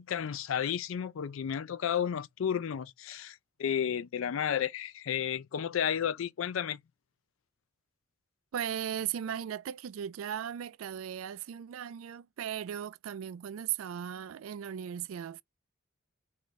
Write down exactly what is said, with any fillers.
cansadísimo porque me han tocado unos turnos de, de la madre. Eh, ¿cómo te ha ido a ti? Cuéntame. Pues imagínate que yo ya me gradué hace un año, pero también cuando estaba en la universidad